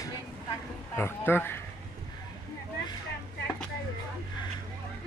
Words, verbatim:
Tak, tak.